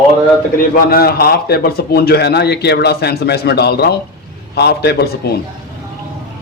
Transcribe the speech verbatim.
और तकरीबन half table spoon जो है ना ये केवड़ा सैंड स्मैश में डाल रहा हूँ, हाफ टेबल स्पून।